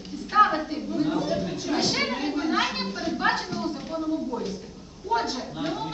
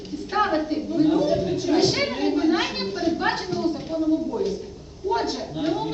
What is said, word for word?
ставити в вину лише невиконання передбаченого законом обов'язку. Отже,